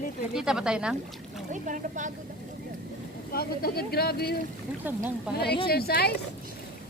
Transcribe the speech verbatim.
Kita ba tayo nang? Uy, parang napagod ako. Napagod agad, grabe. Utang nang, para exercise?